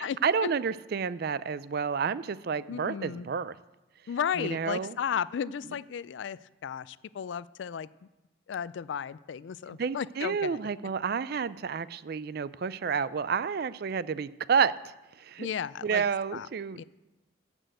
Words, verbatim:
I don't understand that as well. I'm just like, birth is Mm-mm. birth, you Right, like, know? stop, and just, like, it I gosh, people love to, like, uh, divide things, so, They like, do, okay. like, well, I had to actually, you know, push her out. Well, I actually had to be cut, Yeah, you like, know, stop, to yeah.